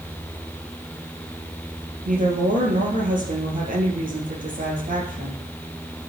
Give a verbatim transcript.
Neither Laura nor her husband will have any reason for dissatisfaction.